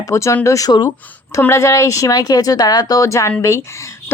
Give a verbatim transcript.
প্রচণ্ড সরু। তোমরা যারা এই সিমাই খেয়েছো তারা তো জানবেই।